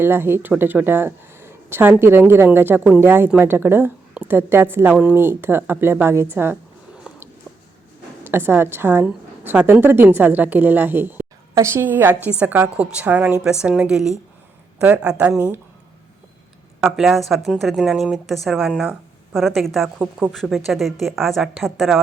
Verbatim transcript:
आहे छोट्या छोट्या छान तिरंगी रंगाच्या कुंड्या आहेत माझ्याकडं, तर त्याच लावून मी इथं आपल्या बागेचा असा छान स्वातंत्र्य दिन साजरा केलेला आहे। अशी आजची सकाळ खूप छान आणि प्रसन्न गेली। तर आता मी आपल्या स्वातंत्र्य दिनानिमित्त सर्वांना परत एकदा खूप खूप शुभेच्छा देते। आज अठ्ठ्याहत्तरावा